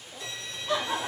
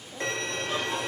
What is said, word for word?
(no speech)